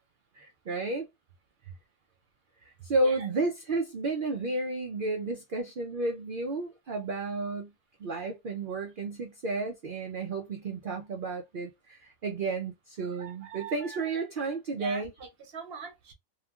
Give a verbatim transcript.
right? So Yes. this has been a very good discussion with you about life and work and success, and I hope we can talk about it again soon. But thanks for your time Yeah. today. Thank you so much.